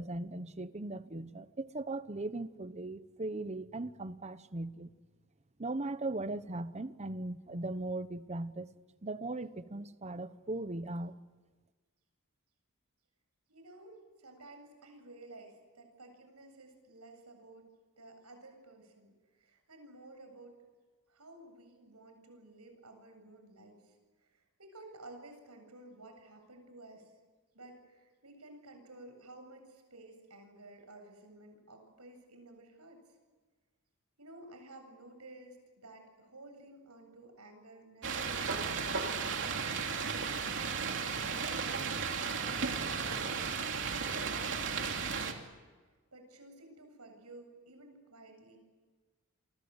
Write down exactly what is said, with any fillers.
present and shaping the future. It's about living fully, freely, and compassionately. No matter what has happened, and the more we practice it, the more it becomes part of who we are. You know, sometimes I realize that forgiveness is less about the other person and more about how we want to live our own lives. We can't always control what happened to us, but we can control how much space anger or resentment occupies in our hearts. You know, I have noticed that holding on to anger never resolves anything. It just keeps building up until it explodes. But choosing to forgive, even quietly,